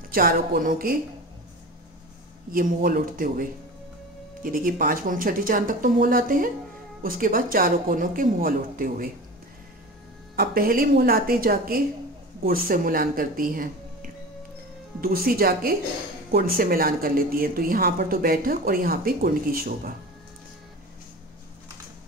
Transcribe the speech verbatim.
चारों कोनों की ये मोल उठते हुए। ये देखिए पांच पम छठी चांद तक तो मोल आते हैं, उसके बाद चारों कोनों के मोल उठते हुए। अब पहली मोल आते जाके गुण से मिलान करती हैं, दूसरी जाके कुंड से मिलान कर लेती है। तो यहाँ पर तो बैठक और यहाँ पे कुंड की शोभा।